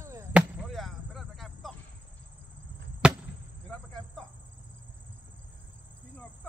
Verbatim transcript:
Tirar para acá,